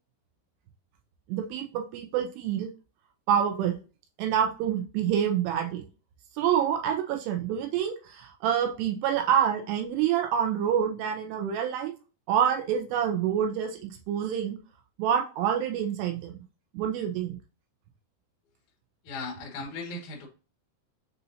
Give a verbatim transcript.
The people people feel powerful enough to behave badly. So I have a question: do you think uh, people are angrier on road than in a real life, or is the road just exposing what already inside them? What do you think? Yeah, I completely get